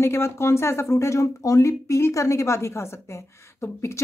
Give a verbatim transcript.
के बाद कौन सा ऐसा फ्रूट है जो हम ओनली पील करने के बाद ही खा सकते हैं? तो पिक्चर